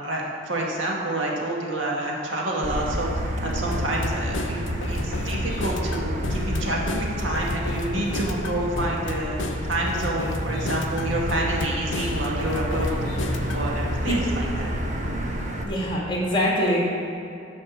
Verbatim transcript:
Uh, for example, I told you uh, I travel a lot, so uh, sometimes uh, it's difficult to keep in track with time, and you need to go find the time zone. For example, your family is in while you're abroad, or things like that. Yeah, exactly.